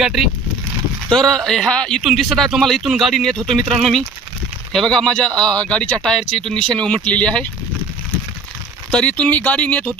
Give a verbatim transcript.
Battery तर ह्या इथून दिसत आहे तुम्हाला, इथून गाडी नेत होतो मित्रांनो मी. हे बघा माझ्या गाडीच्या टायरची इथून निशाणी उमटलेली आहे. तर इथून मी गाडी नेत होतो.